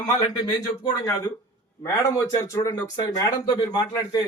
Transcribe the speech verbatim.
నమ్మాలంటే మేము చెప్పుకోవడం కాదు, మేడం వచ్చారు చూడండి ఒకసారి, మేడంతో మీరు మాట్లాడితే